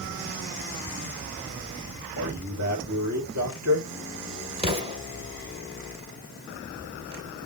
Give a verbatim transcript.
Are you that worried, Doctor?